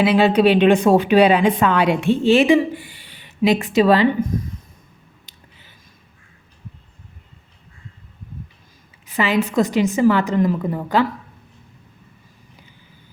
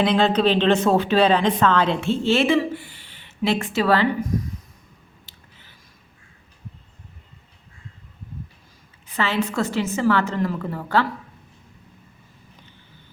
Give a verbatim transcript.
ജനങ്ങൾക്ക് വേണ്ടിയുള്ള സോഫ്റ്റ്വെയർ ആണ് സാരഥി. ഏതും നെക്സ്റ്റ് വൺ സയൻസ് ക്വസ്റ്റ്യൻസ് മാത്രം നമുക്ക് നോക്കാം.